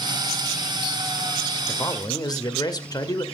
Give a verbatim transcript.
The following is a good race, which I do